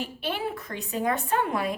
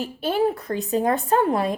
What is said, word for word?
increasing our sunlight